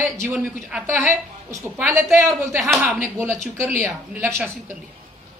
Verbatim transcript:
जीवन में कुछ आता है उसको पा लेते हैं और बोलते हैं हाँ हाँ हमने गोल अचीव कर लिया, हमने लक्ष्य हासिल कर लिया।